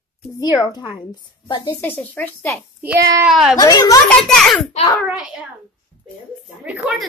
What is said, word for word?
Zero times. But this is his first day. Yeah. Let me look at them. All right. Um, record